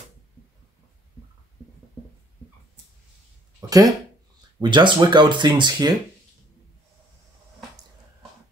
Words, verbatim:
Okay? We just work out things here.